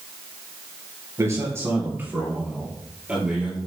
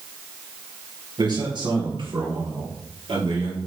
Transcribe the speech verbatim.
They sat silent for a while, and the young